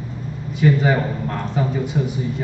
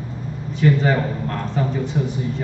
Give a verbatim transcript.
现在我们马上就测试一下。